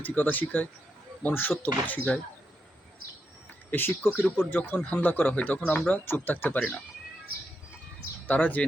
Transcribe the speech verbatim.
নৈতিকতা শিখায়, মনুষ্যত্ববোধ শিখায়। এই শিক্ষকের উপর যখন হামলা করা হয় তখন আমরা চুপ থাকতে পারি না। তারা যে